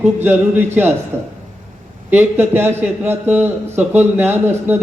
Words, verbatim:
खूप जरुरीचे असतात. एक तर त्या क्षेत्राचं सखोल ज्ञान असणं